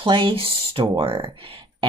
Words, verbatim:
Play Store.